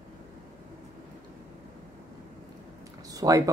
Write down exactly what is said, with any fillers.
swipe